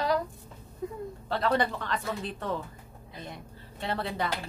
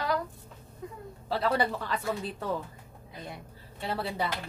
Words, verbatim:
Pag ako nagmukhang aswang dito. Ayan. Kaya maganda ako.